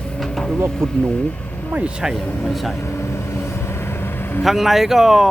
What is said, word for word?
หรือว่าขุดหนูไม่ใช่ไม่ใช่ข้างในก็